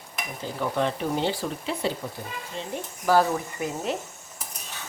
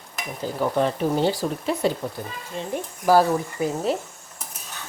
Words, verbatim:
అంతే, ఇంకొక two minutes ఉడికితే సరిపోతుంది. చూడండి బాగా ఉడికిపోయింది.